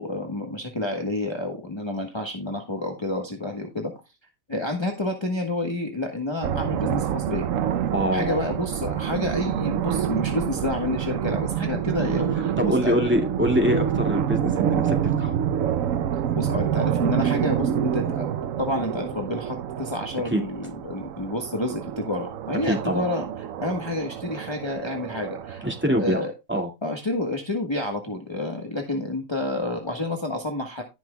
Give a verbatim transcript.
ومشاكل عائليه، او ان انا ما ينفعش ان انا اخرج او كده واسيب اهلي وكده. آه، عندي حته بقى التانيه اللي هو ايه، لا ان انا اعمل بزنس خاص بيا. حاجه إمم. بقى، بص حاجه اي بص مش بزنس بقى اعمل لي شركه، لا بس حاجه كده ايه طب قُل لي قُل لي مستقله. قُل لي إيه أكتر الbusiness أنت نِفْسك تفتحه؟ بص اه انت عارف ان انا حاجه، بص انت أنت- طبعا انت عارف ربنا حط تسعة عشر أكيد، الوسط رزق في التجاره، فهي أكيد طبعًا. التجاره اهم حاجه اشتري حاجه اعمل حاجه. اشتري وبيع، اه آه. اه اشتري اشتري وبيع على طول، آه، لكن انت وعشان مثلا اصنع حاجه